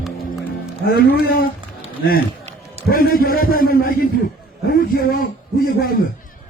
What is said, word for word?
할렐루야. 네. 그래서 결합하면 말긴 주. 아무 기왕 우지 구하면